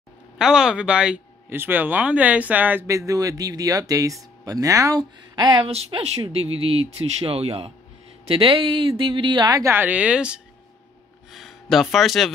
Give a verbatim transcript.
Hello everybody, it's been a long day, so I've been doing D V D updates, but now I have a special D V D to show y'all. Today's D V D I got is the first event.